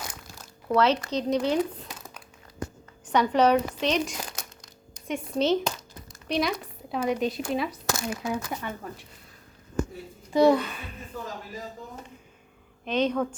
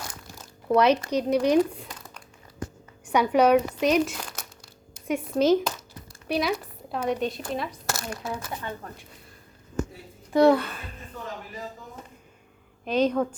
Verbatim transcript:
White kidney beans, sunflower seed, সিসমি, peanuts, এটা আমাদের দেশি পিনাটস, আর এখানে আছে আলমন্ড। তো এই হচ্ছে